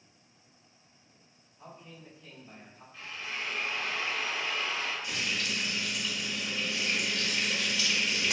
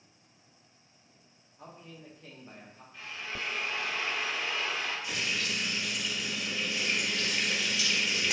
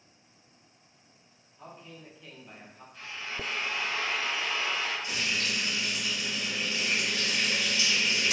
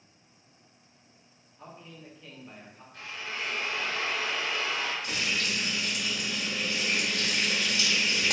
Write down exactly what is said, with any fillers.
Obtain the king by a pop.